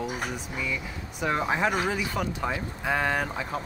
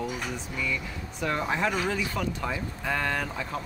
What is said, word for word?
as me. So I had a really fun time and I can't